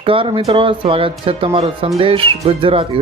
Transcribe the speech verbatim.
નમસ્કાર મિત્રો, સ્વાગત છે તમારો સંદેશ ગુજરાતી